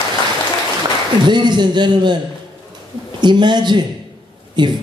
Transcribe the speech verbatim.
Ladies and gentlemen, imagine if